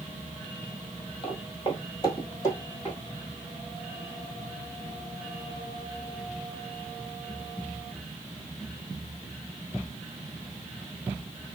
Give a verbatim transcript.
(no speech)